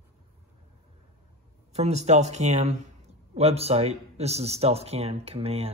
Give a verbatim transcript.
From the StealthCam website, this is StealthCam Command.